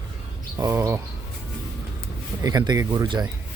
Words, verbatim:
এখান থেকে গরু যায়।